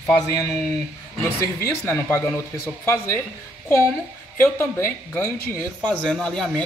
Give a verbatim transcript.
fazendo o meu serviço, né, não pagando outra pessoa para fazer, como eu também ganho dinheiro fazendo alinhamento